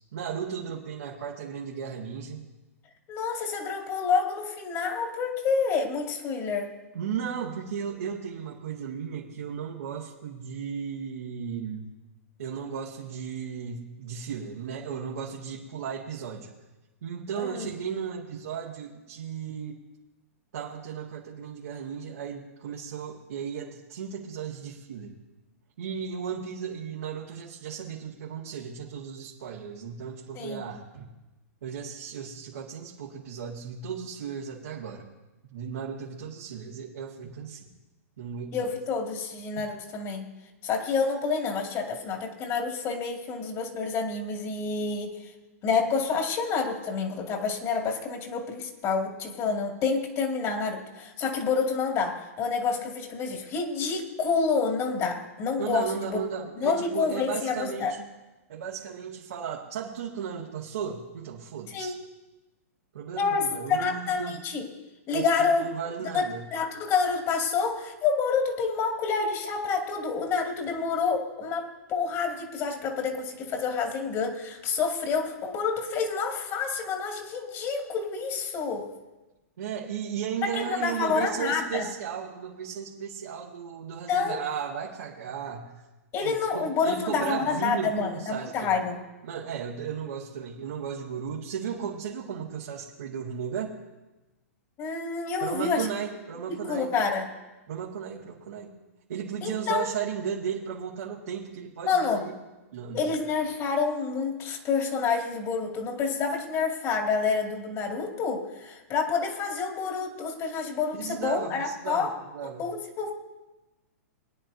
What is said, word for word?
Naruto eu dropei na Quarta Grande Guerra Ninja. Nossa, você dropou logo no final? Por quê? Muito spoiler. Não, porque eu, eu tenho uma coisa minha que eu não gosto de. Eu não gosto de, de filler, né? Eu não gosto de pular episódio. Então eu Aham. cheguei num episódio que tava tendo a Quarta Grande Guerra Ninja, aí começou, e aí ia ter trinta episódios de filler. E o One Piece e Naruto eu já, já sabia tudo o que aconteceu, já tinha todos os spoilers. Então, tipo, eu falei, Sim. ah, eu já assisti, eu assisti quatrocentos e poucos episódios, vi todos os fillers até agora. De Naruto eu vi todos os fillers. E aí eu falei, cansei. Não Eu aguento. vi todos de Naruto também. Só que eu não pulei não, assisti até o final. Até porque Naruto foi meio que um dos meus primeiros animes e na época eu só assistia Naruto também. Quando eu tava assistindo era basicamente o meu principal. Tipo, falando, eu tenho que terminar Naruto. Só que Boruto não dá. É um negócio que eu fiz que não existe. Ridículo! Não dá. Não Não dá, gosto não de dá, não Boruto. dá. É Não me tipo, é convence a basicamente. gostar. É basicamente falar, sabe tudo que o Naruto passou? Então, foda-se. Sim. Problema meu. Não, Exatamente. é tipo, não Ligaram vale nada. pra tudo que o Naruto passou e o Boruto tem uma colher de chá pra tudo. O Naruto demorou uma porrada de episódios pra poder conseguir fazer o Rasengan. Sofreu. O Boruto fez mó fácil, mano. Eu acho ridículo isso. É, e, e ainda Pra quem não é dá uma valor a versão nada. especial, uma versão especial do, do Rasengan. Não, Ah, vai cagar. ele Ele não. O ficou, ele Boruto não ficou dá valor a nada, bravinho com o mano. Dá muita Sasuke. raiva. Mano, é, eu, eu não gosto também. Eu não gosto de Boruto. Você viu como, você viu como que o Sasuke perdeu o Rinnegan? Hum, eu Pra não vi, uma eu achei kunai, pra uma ridículo, kunai. cara. Pra uma kunai, pra uma kunai. Ele podia usar o Então, Sharingan dele pra voltar no tempo, que ele pode fazer. mano, Não, não eles pode. nerfaram muitos personagens do Boruto. Não precisava de nerfar a galera do Naruto pra poder fazer o Boruto, os personagens de Boruto ser bom. Precisava, Era precisava, só o precisava. povo desenvolver.